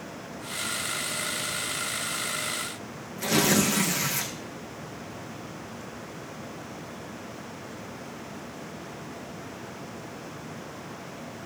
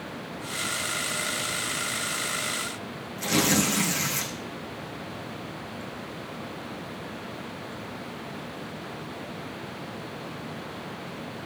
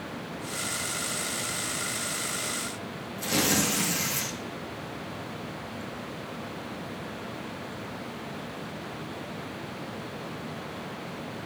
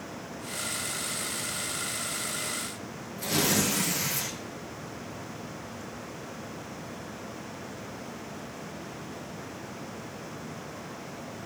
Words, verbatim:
(no speech)